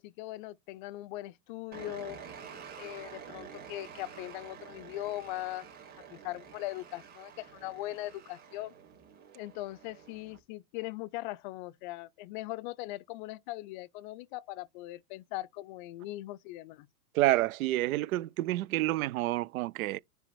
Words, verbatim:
sí que bueno, tengan un buen estudio, eh, de pronto que, que aprendan otros idiomas, aplicar como la educación, que es una buena educación. Entonces sí, sí tienes mucha razón, o sea, es mejor no tener como una estabilidad económica para poder pensar como en hijos y demás. Claro, así es. Es lo que yo pienso que es lo mejor, como que